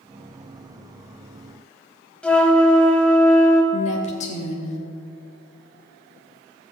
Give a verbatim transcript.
Neptune.